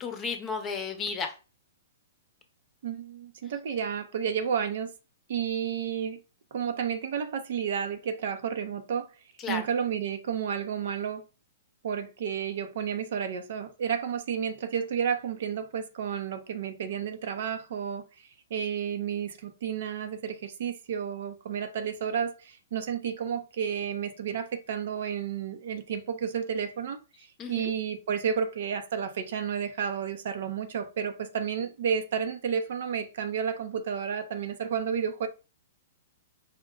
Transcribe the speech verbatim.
tu ritmo de vida? Mm, siento que ya, pues, ya llevo años y como también tengo la facilidad de que trabajo remoto, Claro. nunca lo miré como algo malo porque yo ponía mis horarios, o era como si mientras yo estuviera cumpliendo, pues, con lo que me pedían del trabajo, eh, mis rutinas de hacer ejercicio, comer a tales horas, no sentí como que me estuviera afectando en el tiempo que uso el teléfono Ujú. y por eso yo creo que hasta la fecha no he dejado de usarlo mucho, pero, pues, también de estar en el teléfono me cambio a la computadora, también a estar jugando videojuegos